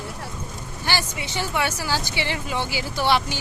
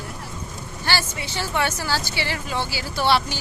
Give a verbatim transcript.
হ্যাঁ special person আজকের ব্লগের, তো আপনি